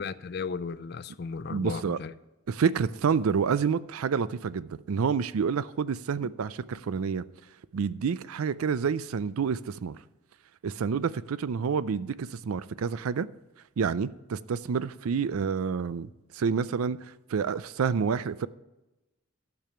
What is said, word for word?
بقى التداول والاسهم والارباح بص ومش عارف. بقى، فكره ثاندر وازيموت حاجه لطيفه جدا، ان هو مش بيقول لك خد السهم بتاع الشركه الفلانيه، بيديك حاجه كده زي صندوق استثمار. الصندوق ده فكرته ان هو بيديك استثمار في كذا حاجه، يعني تستثمر في آه، زي مثلا في في سهم واحد في